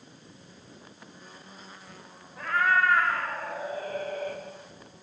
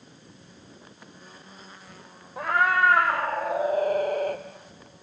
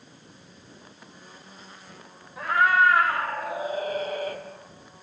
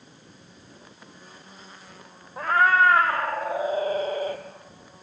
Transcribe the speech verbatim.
(no speech)